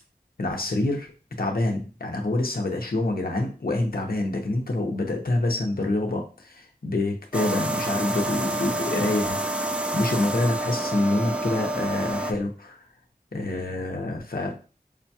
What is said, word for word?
من على السرير تعبان، يعني هو لسه ما بدأش يومه يا جدعان وقايم تعبان. لكن انت لو بدأتها مثلا بالرياضة، بكتابة مش عارف، بال- بالقراية، مش الموضوع ده، تحس ان يومك كده آه، حلو. آه،